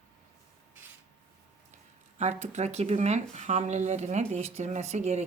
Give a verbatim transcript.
Artık rakibimin hamlelerini değiştirmesi gerekiyor.